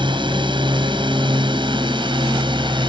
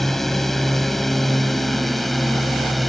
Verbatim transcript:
(no speech)